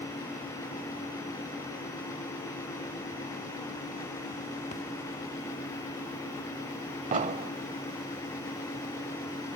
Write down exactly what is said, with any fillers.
(no speech)